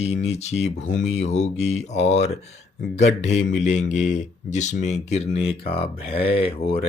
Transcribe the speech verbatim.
नीची भूमि होगी और गड्ढे मिलेंगे जिसमें गिरने का भय हो रहा